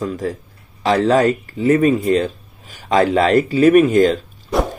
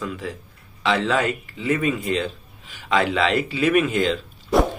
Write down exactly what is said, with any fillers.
पसंद है। I like living here. I like living here.